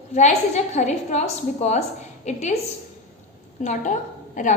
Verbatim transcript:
Rice is a kharif crop because it is not a rabi.